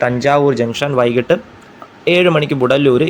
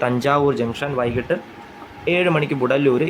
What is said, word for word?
Thanjavur junction വൈകിട്ട് ഏഴ് മണിക്ക് പുടല്ലൂർ,